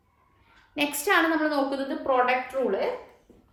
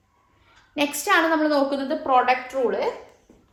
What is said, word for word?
Next ആണ് നമ്മൾ നോക്കുന്നത് പ്രൊഡക്റ്റ് റൂള്.